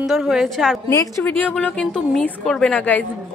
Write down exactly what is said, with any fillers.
সুন্দর হয়েছে। আর নেক্সট ভিডিওগুলো কিন্তু মিস করবে না গাইজ।